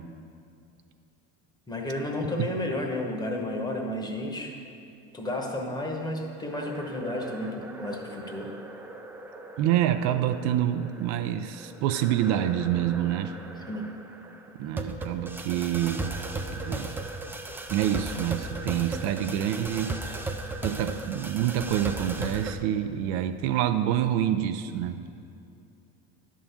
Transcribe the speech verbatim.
Mas querendo ou não também é melhor, né? O lugar é maior, é mais gente. Tu gasta mais, mas tem mais oportunidade também, mais pro futuro. É, acaba tendo mais possibilidades mesmo, né? Sim. Né? Acaba que é isso, né? Você tem cidade grande, tanta, muita coisa acontece, e aí tem um lado bom e ruim disso, né?